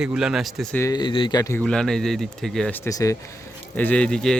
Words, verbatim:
কাঠিগুলান আসতেছে, এই যে এই কাঠিগুলান এই যে এই দিক থেকে আসতেছে, এই যে এইদিকে